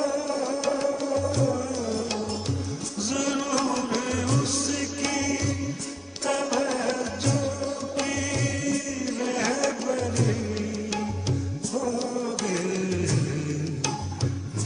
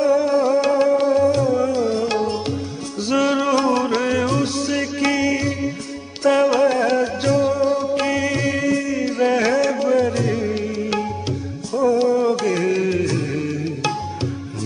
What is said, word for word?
जरूर उसकी तवज्जो की रहबरी होगी।